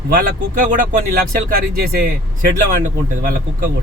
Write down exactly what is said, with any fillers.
వాళ్ళ కుక్క కూడా కొన్ని లక్షలు ఖరీదు చేసే షెడ్ల వండుకుంటుంది వాళ్ళ కుక్క కూడా.